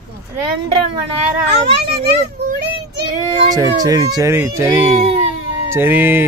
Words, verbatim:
ரெண்டரை மணி நேரம் சரி சரி சரி சரி சரி